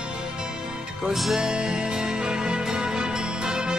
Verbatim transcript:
Cos'è?